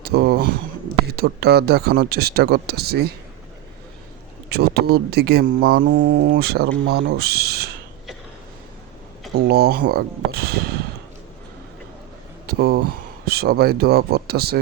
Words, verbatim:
তো ভিতরটা দেখানোর চেষ্টা করতেছি। চতুর্দিকে মানুষ আর মানুষ, আল্লাহু আকবার। তো সবাই দোয়া পড়তেছে।